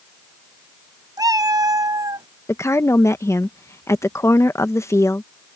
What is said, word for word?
The cardinal met him at the corner of the field